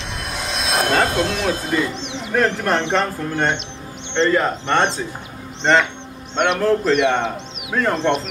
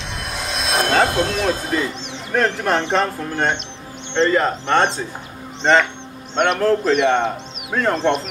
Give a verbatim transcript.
My from what today? No, to man come from there. Eh, yeah, Marty. That, but I'm okay. Yeah, me young